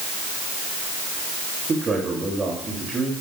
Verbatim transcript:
Hoopdriver was off. It's a dream.